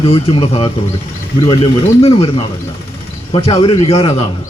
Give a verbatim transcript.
ചോദിച്ചു നമ്മുടെ സഹാക്കളുണ്ട് ഇവർ വലിയ വരും ഒന്നിനും വരുന്ന ആളല്ല. പക്ഷെ അവരുടെ വികാരം അതാണ്.